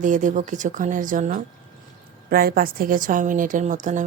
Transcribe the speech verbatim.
দিয়ে দেব কিছুক্ষণের জন্য, প্রায় পাঁচ থেকে ছয় মিনিটের মতন।